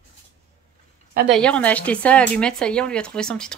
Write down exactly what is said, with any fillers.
Ah d'ailleurs, on a acheté ça, Allumette, ça y est, on lui a trouvé son petit truc.